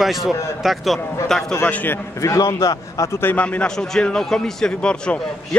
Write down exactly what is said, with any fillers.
Państwo, tak to, tak to właśnie wygląda, a tutaj mamy naszą dzielną komisję wyborczą.